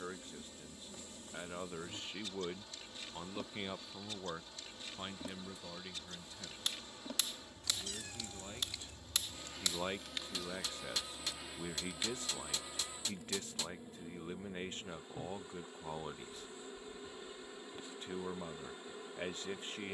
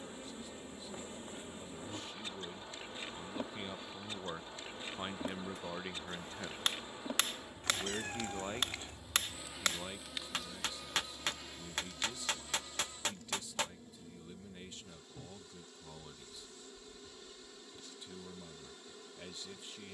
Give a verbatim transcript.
her existence, and others she would, on looking up from her work, find him regarding her intently. Where he liked, he liked to excess. Where he disliked, he disliked to the elimination of all good qualities. To her mother, as if she